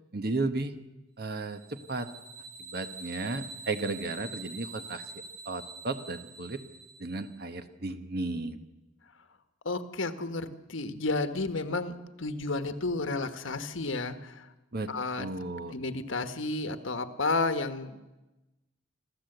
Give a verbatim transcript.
menjadi lebih, eee, cepat. Akibatnya eh, gara-gara terjadinya kontraksi otot dan kulit dengan air dingin. Oke, aku ngerti. Jadi memang tujuannya tuh relaksasi ya, eee, seperti Betul. meditasi atau apa yang